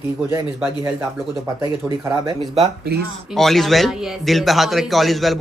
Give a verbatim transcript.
ठीक हो जाए। मिसबा की हेल्थ आप लोग को तो पता है कि थोड़ी खराब है। Misbah please all is well, दिल पे हाथ रख के ऑल इज वेल